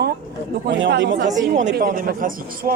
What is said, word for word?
Donc on, on est en démocratie ou on n'est pas en démocratie? Soit